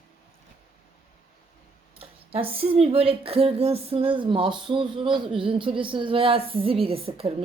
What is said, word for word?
Ya siz mi böyle kırgınsınız, mahzunsunuz, üzüntülüsünüz veya sizi birisi kırmış?